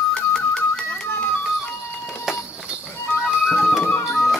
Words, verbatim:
(no speech)